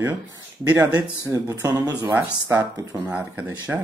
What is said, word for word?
Bir adet butonumuz var. Start butonu arkadaşlar.